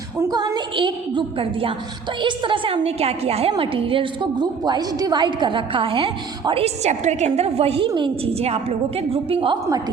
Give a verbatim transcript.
उनको हमने एक ग्रुप कर दिया। तो इस तरह से हमने क्या किया है, मटेरियल्स को ग्रुप वाइज डिवाइड कर रखा है और इस चैप्टर के अंदर वही मेन चीज़ है आप लोगों के, ग्रुपिंग ऑफ मटेरियल।